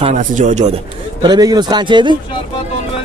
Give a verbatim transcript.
Qanasi joy-joyda. Probegimiz qancha edi?